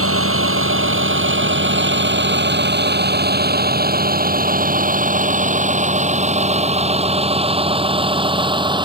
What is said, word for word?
(no speech)